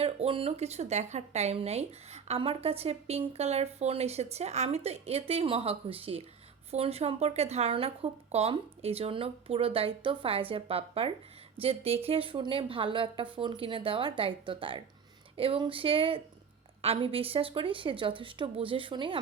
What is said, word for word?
অন্য কিছু দেখার টাইম নাই। আমার কাছে পিঙ্ক কালার ফোন এসেছে, আমি তো এতেই মহা খুশি। ফোন সম্পর্কে ধারণা খুব কম, এই জন্য পুরো দায়িত্ব ফায়েজের পাপ্পার, যে দেখে শুনে ভালো একটা ফোন কিনে দেওয়ার দায়িত্ব তার। এবং সে, আমি বিশ্বাস করি সে যথেষ্ট বুঝে শুনে